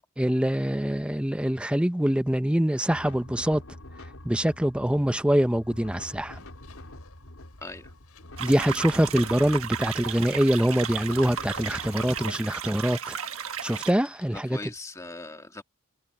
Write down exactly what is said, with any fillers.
ال- ال- الخليج واللبنانيين سحبوا البساط بشكل، وبقى هم شوية موجودين على الساحة. ايوه. دي هتشوفها في البرامج بتاعت الغنائية اللي هم بيعملوها، بتاعت الاختبارات ومش الاختبارات. شفتها ذا الحاجات ال- فويس ذا